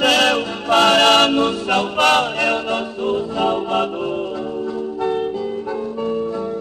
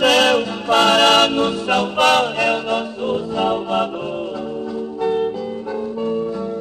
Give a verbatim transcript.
céu para nos salvar, é o nosso Salvador.